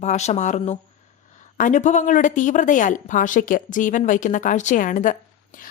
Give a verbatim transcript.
ഭാഷ മാറുന്നു. അനുഭവങ്ങളുടെ തീവ്രതയാൽ ഭാഷയ്ക്ക് ജീവൻ വയ്ക്കുന്ന കാഴ്ചയാണിത്.